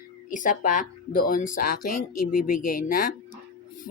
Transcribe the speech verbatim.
Isa pa doon sa aking ibibigay na